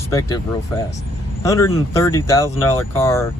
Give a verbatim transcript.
perspective real fast. one hundred thirty thousand dollar car